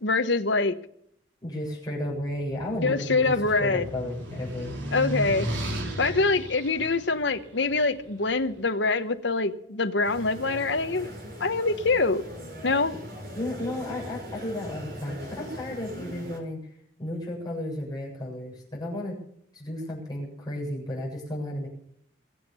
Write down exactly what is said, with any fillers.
versus like just straight up red. Yeah, I would go straight up red. Okay, but I feel like if you do some like maybe like blend the red with the like the brown lip liner, I think you, I think it'd be cute. No. No, I, I I do that all the time. But I'm tired of either doing neutral colors or red colors. Like I wanted to do something crazy, but I just don't know how to